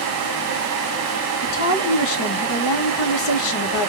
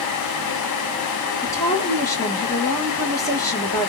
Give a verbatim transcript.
The town Englishman had a long conversation about